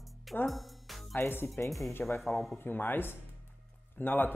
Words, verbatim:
a S Pen, que a gente já vai falar um pouquinho mais. Na lateral